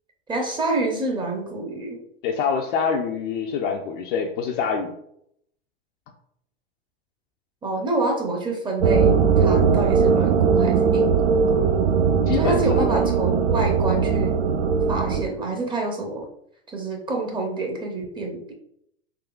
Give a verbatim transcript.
等下鲨鱼是软骨鱼。对，鲨鲨鱼是软骨鱼，所以不是鲨鱼。哦，那我要怎么去分类它到底是软骨还是硬骨？就它是有办法从外观去发现吗？还是它有什么就是共同点可以去辨别？